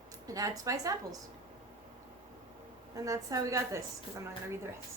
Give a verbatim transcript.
and add spice apples. And that's how we got this, because I'm not going to read the rest.